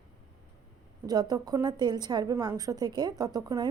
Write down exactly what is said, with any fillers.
যতক্ষণ না তেল ছাড়বে মাংস থেকে ততক্ষণ আমি